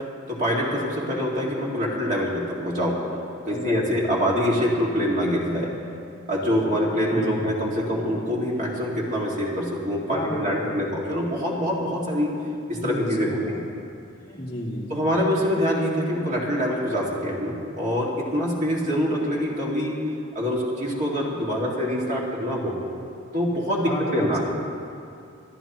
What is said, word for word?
तो पायलट का सबसे पहले होता है कि मैं कोलैटरल डैमेज बता बचाऊँ। किसी ऐसे आबादी के शेप पर प्लेन ना गिर जाए। अ, जो हमारे प्लेन में लोग हैं कम से कम उनको भी मैक्सिमम कितना मैं सेव कर सकूँ, पानी में लैंड करने का ऑप्शन हो, बहुत, बहुत, बहुत सारी इस तरह की चीज़ें होती हैं। जी, जी। तो हमारा भी उसमें ध्यान ये था कि कोलैटरल डैमेज बचा सकें हम लोग और इतना स्पेस ज़रूर रख लें कि कभी अगर उस चीज़ को अगर दोबारा से रीस्टार्ट करना हो, तो बहुत दिक्कतें ना आएँ।